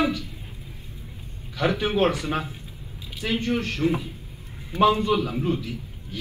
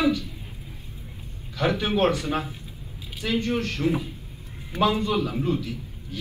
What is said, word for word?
가르뜬 거였으나 센슈 슝 망조 람루디